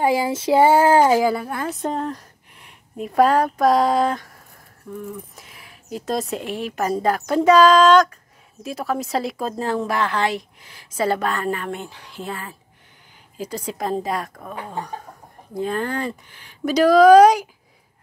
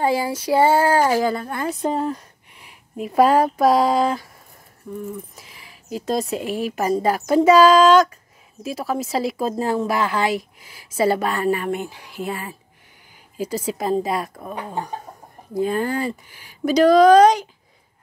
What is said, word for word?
Ayan siya. Ayan ang aso ni Papa. Hmm. Ito si A. Pandak. Pandak! Dito kami sa likod ng bahay. Sa labahan namin. Ayan. Ito si Pandak. Oh. Ayan. Budoy!